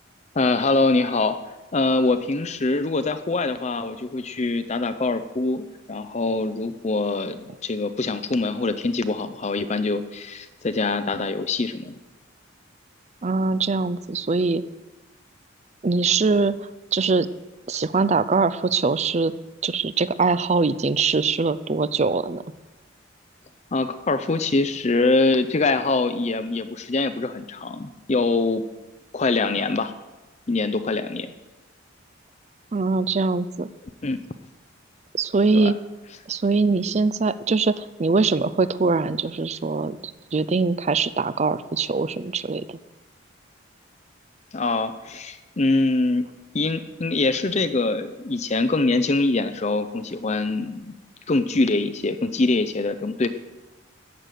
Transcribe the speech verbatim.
呃，Hello，你好。呃，我平时如果在户外的话，我就会去打打高尔夫。然后如果这个不想出门或者天气不好的话，我一般就在家打打游戏什么的。啊，这样子，所以你是就是喜欢打高尔夫球是就是这个爱好已经持续了多久了呢？啊，高尔夫其实这个爱好也也不时间也不是很长，有快两年吧，一年多快两年。啊，这样子，嗯，所以对。所以你现在就是你为什么会突然就是说决定开始打高尔夫球什么之类的？啊，嗯，应应也是这个以前更年轻一点的时候，更喜欢更剧烈一些、更激烈一些的这种对